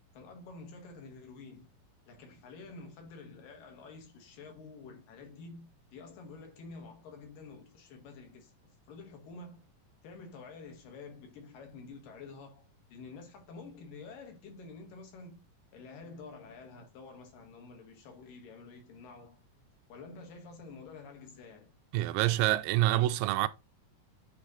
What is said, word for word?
كان اكبر من شويه كده كان الهيروين. لكن حاليا مخدر ال- الايس والشابو والحاجات دي، دي اصلا بيقول لك كيمياء معقده جدا وبتخش في بدن الجسم. المفروض الحكومه تعمل توعيه للشباب، بتجيب حالات من دي وتعرضها، لان الناس حتى ممكن وارد جدا ان انت مثلا الاهالي تدور على عيالها، تدور مثلا ان هم اللي بيشربوا ايه بيعملوا ايه تمنعه. ولا انت شايف اصلا الموضوع ده هيتعالج ازاي يعني؟ يا باشا، ان انا بص انا معاك